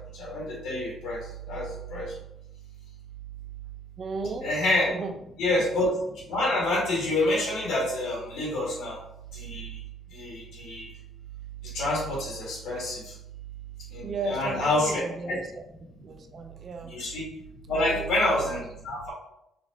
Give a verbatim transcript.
So when they tell you price, that's the price. uh Yes, but one advantage you were mentioning that um, Lagos now, the the the the transport is expensive in, Yes, and transport is house rent. very expensive. On, yeah. You see, but like when I was in